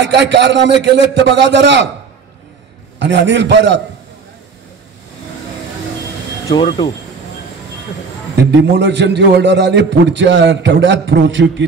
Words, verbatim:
काय कारनामे केलेत ते बघा जरा. आणि अनिल परब चोरटू डिमोलेशनची ऑर्डर आली पुढच्या आठवड्यात प्रोसिक्यूट